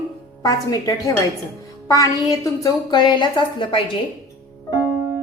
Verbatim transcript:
पाच मिनिटं ठेवायचं. पाणी हे तुमचं उकळलेलंच असलं पाहिजे.